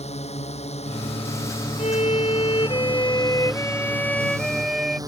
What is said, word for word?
(no speech)